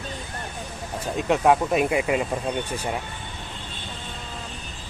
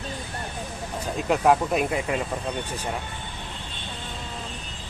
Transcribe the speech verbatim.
అచ్చా, ఇక్కడ కాకుండా ఇంకా ఎక్కడైనా పర్ఫార్మెన్స్ చేశారా?